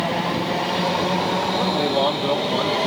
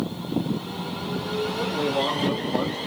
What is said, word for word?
They long built one.